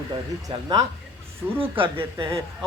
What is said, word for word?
ही चलना शुरू कर देते हैं।